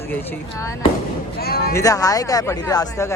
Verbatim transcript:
घ्यायची इथे हाय काय पण इथे असतं काय?